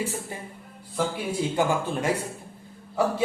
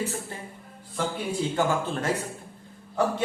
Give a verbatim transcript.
सकते हैं, सबके नीचे एक का भाग तो लगा ही सकते हैं। अब